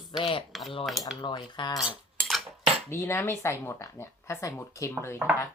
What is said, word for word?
แซ่บอร่อยอร่อยค่ะดีนะไม่ใส่หมดอ่ะเนี่ยถ้าใส่หมดเค็มเลยนะคะ